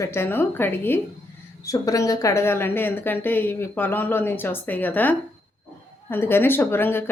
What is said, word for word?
పెట్టాను. కడిగి శుభ్రంగా కడగాలండి, ఎందుకంటే ఇవి పొలంలో నుంచి వస్తాయి కదా, అందుకని శుభ్రంగా